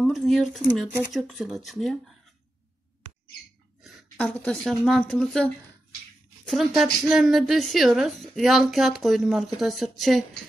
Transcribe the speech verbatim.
Hamur yırtılmıyor da çok güzel açılıyor. Arkadaşlar mantımızı fırın tepsilerine döşüyoruz. Yağlı kağıt koydum arkadaşlar. Şey,